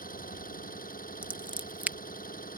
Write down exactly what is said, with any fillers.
(no speech)